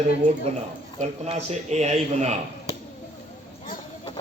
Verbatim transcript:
Robot बना, कल्पना से AI बना।